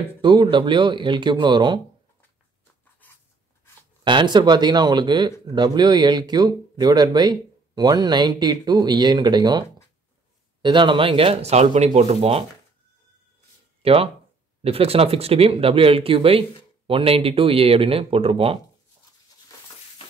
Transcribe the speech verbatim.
Two W L கியூப்னு வரும். Answer பார்த்தீங்கன்னா உங்களுக்கு W L cube divided by one ninety two ஏன்னு கிடைக்கும். இதுதான் நம்ம இங்கே சால்வ் பண்ணி போட்டிருப்போம். ஓகேவா, deflection of fixed beam W L cube by one ninety two ஏ அப்படின்னு போட்டிருப்போம்.